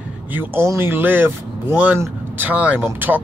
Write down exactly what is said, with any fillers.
You only live one time. I'm talking